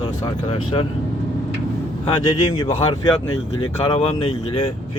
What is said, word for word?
Arkadaşlar, ha dediğim gibi harfiyatla ilgili, karavanla ilgili